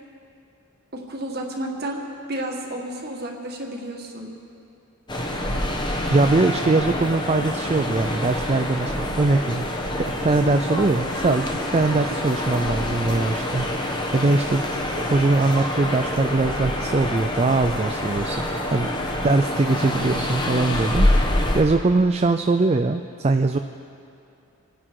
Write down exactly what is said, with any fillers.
okulu uzatmaktan biraz olsa uzaklaşabiliyorsun. Ya bir işte yaz okulunun faydası şey oldu yani derslerde mesela önemli. Bir tane ders oluyor ya, sadece bir tane ders çalışmam lazım böyle işte. Ya da işte hocanın anlattığı dersler biraz daha kısa oluyor, daha az ders oluyorsun. Hani derste geçebiliyorsun falan böyle. Yaz okulunun şansı oluyor ya, sen yaz okulunun